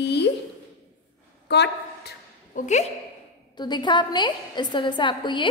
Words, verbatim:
Cot. Okay, तो देखा आपने, इस तरह से आपको ये